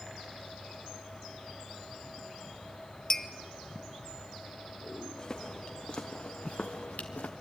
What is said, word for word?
(no speech)